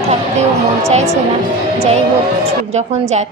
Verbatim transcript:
থাকতেও মন চাইছে না। যাই হোক, যখন যা